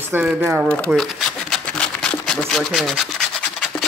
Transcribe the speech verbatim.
Stand it down real quick, best I can.